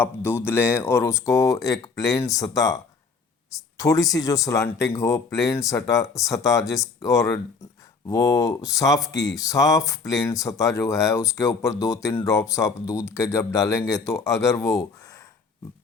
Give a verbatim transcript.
आप दूध लें और उसको एक प्लेन सतह, थोड़ी सी जो स्लांटिंग हो, प्लेन सतह सतह जिस और वो साफ़ की साफ़ प्लेन सतह जो है उसके ऊपर दो तीन ड्रॉप्स आप दूध के जब डालेंगे तो अगर वो